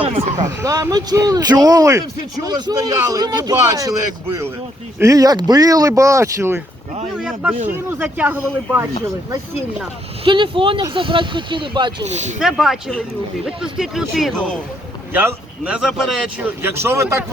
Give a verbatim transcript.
Да, ми чули. Чули? Ми всі чули, стояли і бачили, як били. І як били, бачили. Били, як машину затягували, бачили, насильно. Телефон як забрати хотіли, бачили. Все бачили люди. Відпустіть людину. Я не заперечую, якщо ви так